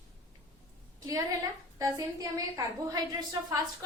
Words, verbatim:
Clear है? तो सेमती आम कार्बोहाइड्रेट्स फास्ट